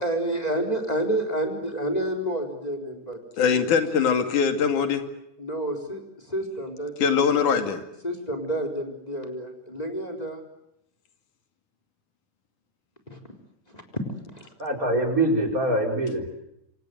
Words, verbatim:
And and and and Lord Jenny, intentional care tangodi. No system that care loan right there. System that Lingada. I thought I'm busy, I thought I'm busy.